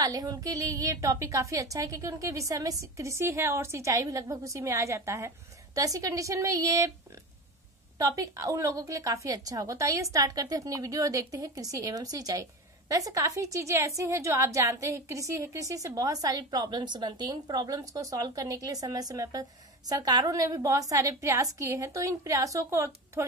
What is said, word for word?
वाले हैं उनके लिए ये टॉपिक काफी अच्छा है, क्योंकि उनके विषय में कृषि है और सिंचाई भी लगभग उसी में आ जाता है। तो ऐसी कंडीशन में ये टॉपिक उन लोगों के लिए काफी अच्छा होगा। तो आइए स्टार्ट करते हैं अपनी वीडियो और देखते हैं कृषि एवं सिंचाई। वैसे काफी चीजें ऐसी हैं जो आप जानते हैं कृषि है, कृषि से बहुत सारी प्रॉब्लम्स बनती हैं। इन प्रॉब्लम्स को सॉल्व करने के लिए समय समय पर सरकारों ने भी बहुत सारे प्रयास किए हैं। तो इन प्रयासों को थोड़ा